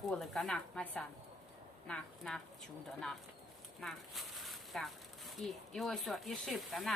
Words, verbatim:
Колика, на, Масян. На, на, чудо, на. На. Так. І, і ось, о, і шибка, на.